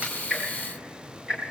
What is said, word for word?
(no speech)